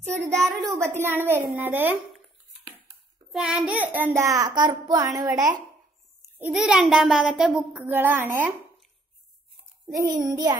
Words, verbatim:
ചുരിദാർ രൂപത്തിലാണ് വരുന്നത്. പാന്റ് എന്താ കറുപ്പുമാണ്. ഇവിടെ ഇത് രണ്ടാം ഭാഗത്തെ ബുക്കുകളാണ്. ഇത് ഹിന്ദിയാണ്.